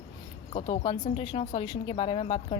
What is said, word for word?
तो concentration of solution के बारे में बात करनी